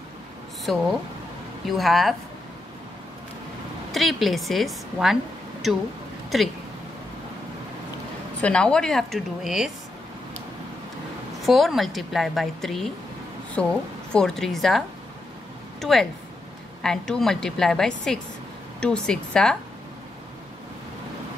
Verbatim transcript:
So you have three places, one, two, three. So now what you have to do is four multiplied by three. So four threes are twelve, and two multiplied by six. two six are